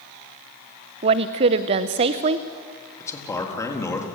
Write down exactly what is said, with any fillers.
what he could have done safely. It's a far cry north